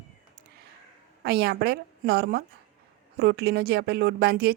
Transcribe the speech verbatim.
અહીંયા આપણે નોર્મલ રોટલીનો જે આપણે લોટ બાંધીએ